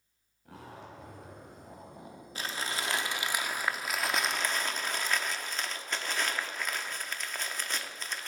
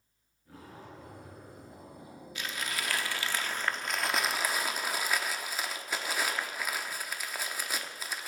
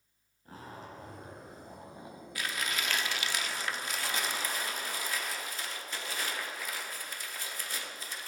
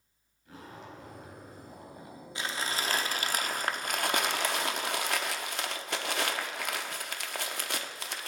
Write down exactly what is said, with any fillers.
(no speech)